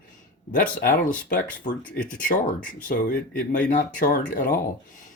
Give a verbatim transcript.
that's out of the specs for it to charge. So it, it may not charge at all.